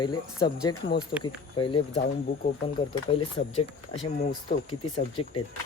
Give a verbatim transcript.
पहिले सब्जेक्ट मोजतो की पहिले जाऊन बुक ओपन करतो, पहिले सब्जेक्ट असे मोजतो किती सब्जेक्ट आहेत,